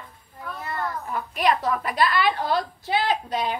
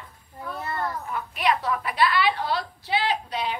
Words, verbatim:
Okay, ato ang tagaan og check there.